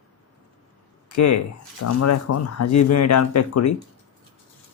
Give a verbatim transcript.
ওকে, তো আমরা এখন হাজির বিন এটা আনপ্যাক করি।